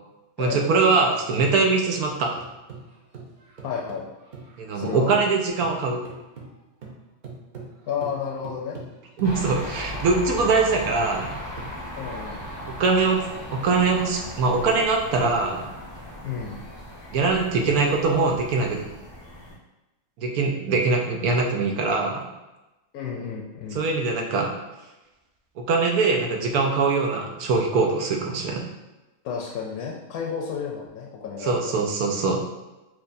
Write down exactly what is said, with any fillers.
ごめん、ちょっとこれはちょっとネタ読みしてしまった。はいはい。っていうのもお金で時間を買う。ああ、なるほどね。そう、どっちも大事だから、うん、お金をお金をまあお金があったら、うん、やらないといけないこともできなくできできなくやらなくてもいいから、うんうんうん、そういう意味でなんかお金でなんか時間を買うような消費行動をするかもしれない。確かにね、解放されるもんね、お金が。そうそうそうそう。